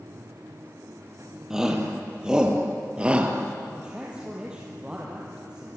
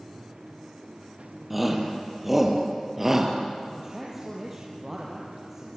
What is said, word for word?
Transformation brought about since